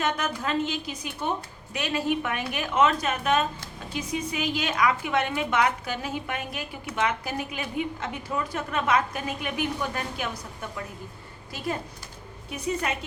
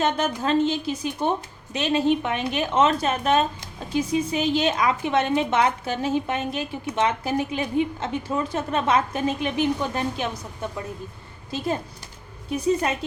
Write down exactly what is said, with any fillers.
ज़्यादा धन ये किसी को दे नहीं पाएंगे और ज़्यादा किसी से ये आपके बारे में बात कर नहीं पाएंगे, क्योंकि बात करने के लिए भी अभी थ्रोट चक्र बात करने के लिए भी इनको धन की आवश्यकता पड़ेगी। ठीक है, किसी साइकिल